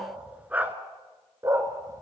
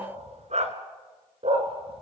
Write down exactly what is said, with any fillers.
(no speech)